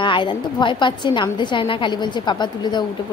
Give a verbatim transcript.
আয়দান তো ভয় পাচ্ছে, নামতে চায় না, খালি বলছে পাপা তুলে দাও, উঠে